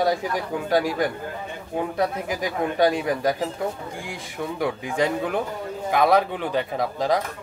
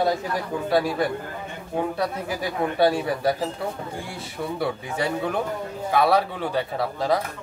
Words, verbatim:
এসে কোনটা নেবেন, কোনটা থেকে কোনটা নেবেন দেখেন তো কি সুন্দর ডিজাইনগুলো, কালারগুলো দেখেন আপনারা।